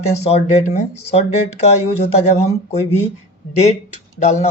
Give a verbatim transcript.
हैं short date में। Short date का यूज होता है जब हम कोई भी डेट डालना